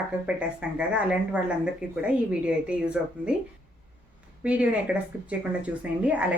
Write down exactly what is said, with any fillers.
పక్కకు పెట్టేస్తాం కదా, అలాంటి వాళ్ళందరికీ కూడా ఈ వీడియో అయితే యూజ్ అవుతుంది. వీడియోని ఎక్కడ స్కిప్ చేయకుండా చూసేయండి. అలాగే